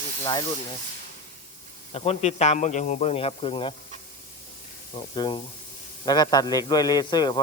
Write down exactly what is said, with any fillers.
หลายรุ่นเลยแต่คนติดตามเบิ้งอย่างหูเบิ้งนี่ครับกึ่งนะกึ่งแล้วก็ตัดเหล็กด้วยเลเซอร์